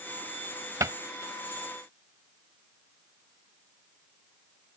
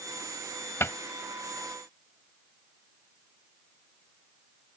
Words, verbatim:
(no speech)